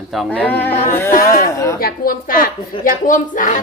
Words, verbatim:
ตองแล้วอยากรวมศาสตร์อยากรวมศาสตร์